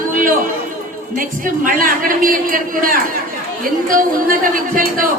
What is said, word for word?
next మళ్ళా academy year కూడా ఎంతో ఉన్నత విద్యలతో